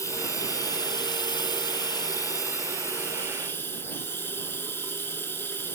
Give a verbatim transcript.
(no speech)